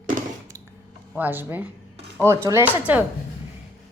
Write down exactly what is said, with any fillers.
ও আসবে, ও চলে এসেছো?